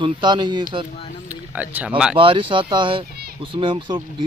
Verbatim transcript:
सुनता नहीं है सर। अच्छा, बारिश आता है उसमें हम सब